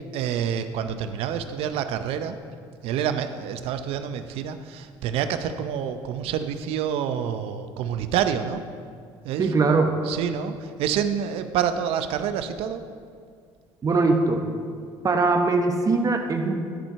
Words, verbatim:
eh, cuando terminaba de estudiar la carrera, él era, estaba estudiando medicina, tenía que hacer como, como un servicio comunitario, ¿no? ¿Es? Sí, claro. Sí, ¿no? ¿Es en, para todas las carreras y todo? Bueno, listo. Para medicina es un